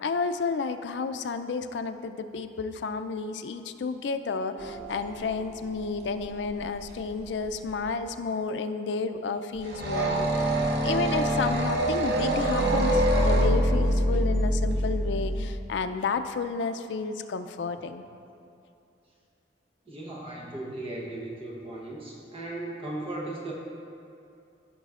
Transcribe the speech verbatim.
I also like how Sundays connected the people, families, each together, and friends meet, and even uh, strangers smiles more in their uh, feels warm. Even if some nothing big happens, the day feels full in a simple way, and that fullness feels comforting. Yeah, I totally agree with your points. And comfort is the